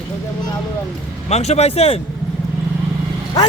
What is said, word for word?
মাংস পাইছেন?